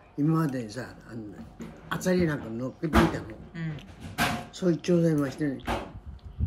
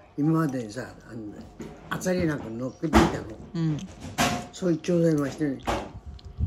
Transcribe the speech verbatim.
今までさ、あのあさりなんか乗っけていたの、うん、そういう調整もしてる。